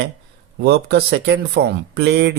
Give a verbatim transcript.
verb का second form played